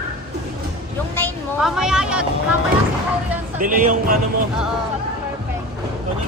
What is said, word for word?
Yung nine mo. Mamaya yan. Mamaya sa Korean. Delay yung ano mo. Oo. Perfect.